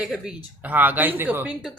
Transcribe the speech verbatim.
एक बीज। हाँ गाइस देखो पिंक